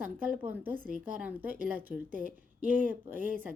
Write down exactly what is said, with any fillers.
సంకల్పంతో శ్రీకారంతో ఇలా చెడితే ఏ ఏ